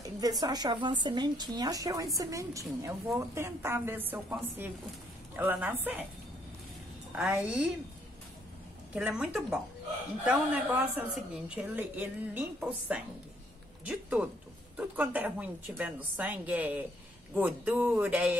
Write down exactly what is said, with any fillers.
Ver se eu achava uma sementinha. Achei uma sementinha. Eu vou tentar ver se eu consigo ela nascer. Aí, que ele é muito bom. Então, o negócio é o seguinte, ele, ele limpa o sangue de tudo. Tudo quanto é ruim que tiver no sangue, é gordura, é